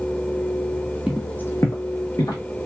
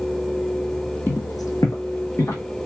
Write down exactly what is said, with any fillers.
(no speech)